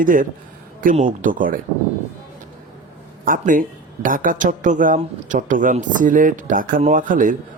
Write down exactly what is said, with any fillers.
কে মুগ্ধ করে। আপনি ঢাকা চট্টগ্রাম, চট্টগ্রাম সিলেট, ঢাকা নোয়াখালীর